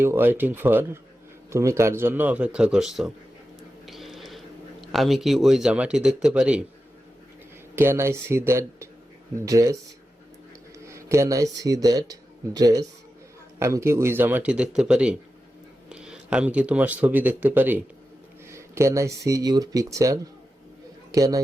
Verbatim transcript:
Waiting for, তুমি কার জন্য অপেক্ষা করছো? আমি কি ওই জামাটি দেখতে পারি? Can I see that dress? Can I see that dress? আমি কি ওই জামাটি দেখতে পারি? আমি কি তোমার ছবি দেখতে পারি? Can I see your picture? Can I